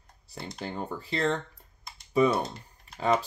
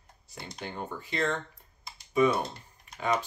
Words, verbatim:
Same thing over here. Boom. Absolutely.